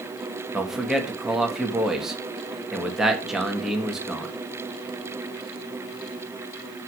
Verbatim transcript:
Don't forget to call off your boys. And with that, John Dean was gone.